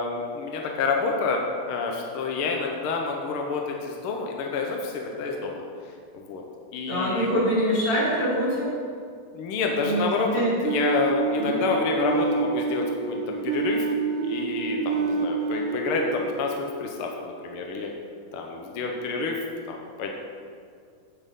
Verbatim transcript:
У меня такая работа, э, что я иногда могу работать из дома, иногда из офиса, иногда из дома. Вот. Так, и И хобби не мешает работе? нет, даже Или наоборот, ты вот ты я иногда во время работы могу сделать какой-нибудь там перерыв и там, не знаю, по поиграть там пятнадцать минут в приставку, например, или там сделать перерыв, там, пой